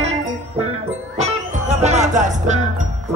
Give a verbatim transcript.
Never mind, Tyson.